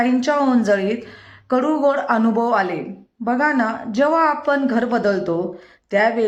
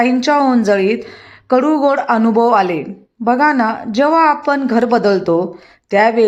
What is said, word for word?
आईंच्या ओंजळीत कडू गोड अनुभव आले. बघा ना, जेव्हा आपण घर बदलतो त्यावेळी